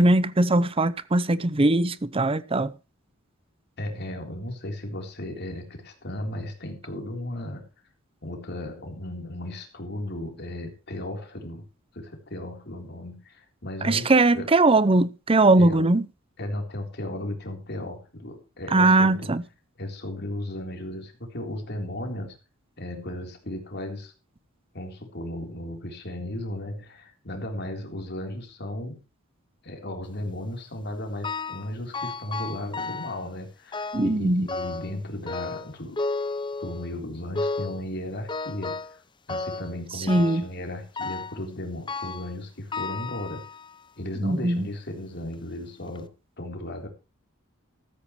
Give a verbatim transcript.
Como é que o pessoal fala que consegue ver, escutar e tal. É, é, eu não sei se você é cristã, mas tem todo uma, outra, um, um estudo é, teófilo, não sei se é teófilo o nome, mas um Acho que é estudo, teólogo, teólogo, é, não? é, não, tem um teólogo e tem um teófilo, é, é Ah, sobre, tá. é sobre os anjos, assim, porque os demônios, é, coisas espirituais, vamos supor, no, no cristianismo, né, nada mais, os anjos são, é, ó, os demônios são nada mais anjos que estão do lado do mal, né? E, e- Hum. e dentro da, do, do meio dos anjos tem uma hierarquia, assim também como existe uma Sim. hierarquia para os demônios, para os anjos que foram embora. Eles não deixam Uhum. de ser os anjos, eles só estão do lado.